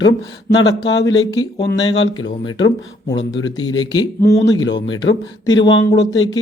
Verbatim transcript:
കിലോമീറ്ററും നടക്കാവിലേക്ക് ഒന്നേകാൽ കിലോമീറ്ററും മുളന്തുരുത്തിയിലേക്ക് മൂന്ന് കിലോമീറ്ററും തിരുവാങ്കുളത്തേക്ക്